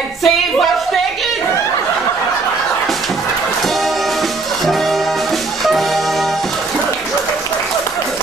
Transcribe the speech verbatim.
C verstecken!